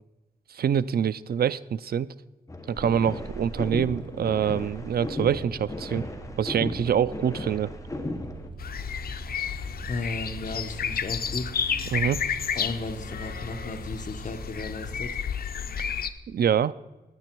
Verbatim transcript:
findet, die nicht rechtens sind, dann kann man auch Unternehmen ähm, ja, zur Rechenschaft ziehen, was ich eigentlich auch gut finde. Äh, ja, das finde ich auch gut. Mhm. Vor allem, weil es dann auch nochmal die Sicherheit gewährleistet. Ja.